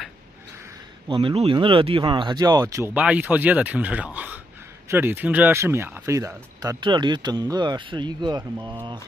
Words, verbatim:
我们露营的这个地方，它叫九八一条街的停车场，这里停车是免费的。它这里整个是一个什么